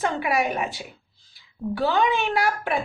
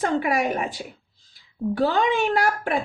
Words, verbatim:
સંકળાયેલા છે. ગણ એના